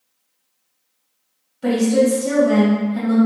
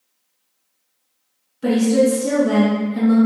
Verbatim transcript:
But he stood still then and looked